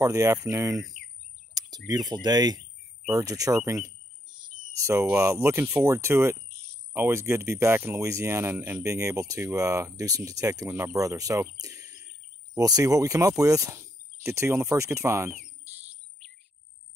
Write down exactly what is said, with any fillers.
part of the afternoon. It's a beautiful day. Birds are chirping. So uh, looking forward to it. Always good to be back in Louisiana and, and being able to uh, do some detecting with my brother. So we'll see what we come up with. Get to you on the first good find.